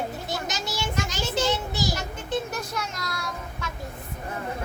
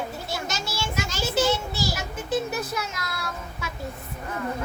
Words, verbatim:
Tinda niyan sa Iceland. Nagtitinda siya ng patis.